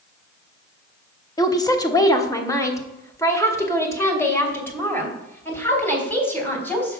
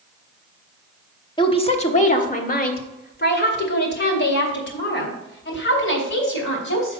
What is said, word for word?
It will be such a weight off my mind, for I have to go to town day after tomorrow, and how can I face your Aunt Josephine?